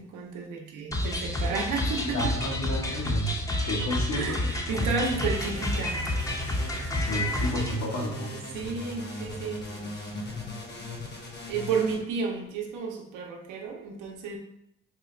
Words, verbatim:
Antes de que se separaran. ¿Qué consigo? Estaba súper chiquita. Sí, por tu papá, ¿no? Sí, sí, sí. Eh, por mi tío, mi tío es como súper rockero, entonces